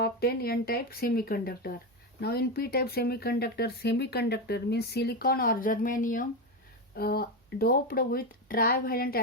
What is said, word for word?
obtain N-type semiconductor. Now in P-type semiconductor, semiconductor means silicon or germanium uh, doped with trivalent